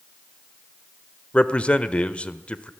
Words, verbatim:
Representatives of different